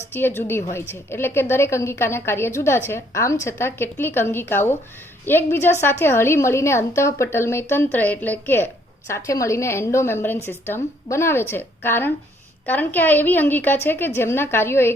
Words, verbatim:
દ્રષ્ટિએ જુદી હોય છે, એટલે કે દરેક અંગિકાના કાર્ય જુદા છે. આમ છતાં કેટલીક અંગિકાઓ એકબીજા સાથે હળી મળીને અંતઃપટલમય તંત્ર એટલે કે સાથે મળીને એન્ડોમેમ્બ્રેન સિસ્ટમ બનાવે છે. કારણ કારણ કે આ એવી અંગિકા છે કે જેમના કાર્યો